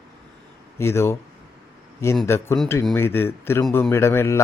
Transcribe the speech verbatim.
இதோ இந்த குன்றின் மீது திரும்பும் இடமெல்லாம்